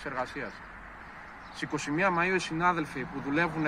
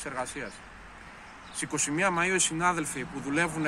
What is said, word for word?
εργασίας. Στις είκοσι μία Μαΐου οι συνάδελφοι που δουλεύουν